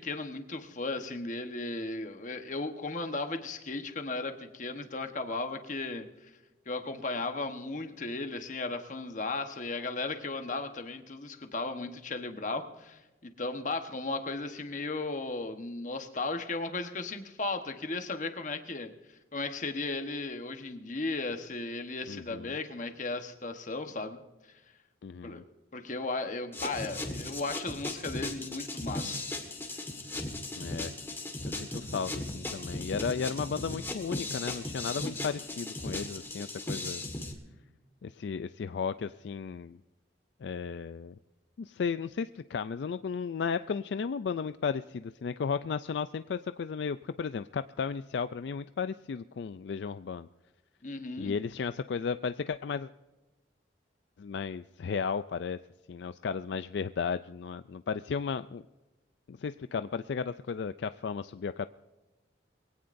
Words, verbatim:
pequeno muito fã, assim, dele. Eu, como eu andava de skate quando eu era pequeno, então acabava que eu acompanhava muito ele, assim, era fãzaço, e a galera que eu andava também, tudo escutava muito Charlie Brown. Então, bah, ficou uma coisa assim meio nostálgica, é uma coisa que eu sinto falta. Eu queria saber como é que, como é que seria ele hoje em dia, se ele ia se dar bem, como é que é a situação, sabe? Uhum. Porque eu, eu, ah, eu acho as músicas dele muito massa. É, eu sinto falta assim também. E era, e era uma banda muito única, né? Não tinha nada muito parecido com eles, assim, essa coisa, esse, esse rock assim, é... não sei, não sei explicar, mas eu não, na época não tinha nenhuma banda muito parecida, assim, né? Que o rock nacional sempre foi essa coisa meio, porque, por exemplo, Capital Inicial pra mim é muito parecido com Legião Urbana. Uhum. E eles tinham essa coisa, parecia que era mais mais real, parece, assim, né? Os caras mais de verdade, não, não parecia uma... Não sei explicar, não parecia que era essa coisa que a fama subiu a cabeça